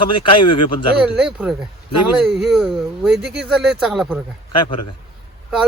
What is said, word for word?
त्यामध्ये काय वेगळे पण लय फरक आहे. चांगला हे वैद्यकीचा लय चांगला फरक आहे. काय फरक आहे?